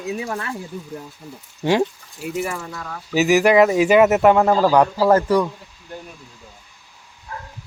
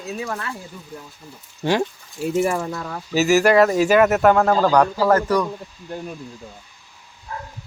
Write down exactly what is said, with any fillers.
এই জায়গাতে এই জায়গাতে তার মানে আমরা ভাত ফেলাই তো